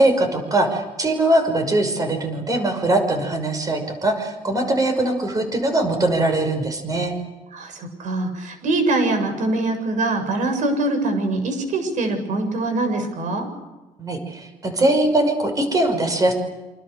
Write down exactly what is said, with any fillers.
成果とかチームワークが重視されるので、まあ、フラットな話し合いとか、こうまとめ役の工夫っていうのが求められるんですね。あ、そっか。リーダーやまとめ役がバランスを取るために意識しているポイントは何ですか？はい。まあ全員がね、こう意見を出しやす